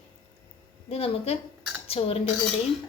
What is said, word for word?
ഇത് നമുക്ക് ചോറിൻ്റെ കൂടെയും